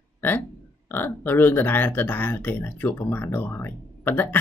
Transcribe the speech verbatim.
đấy đó rương từ đại từ đại thì là chuộtประมาณ đồ hỏi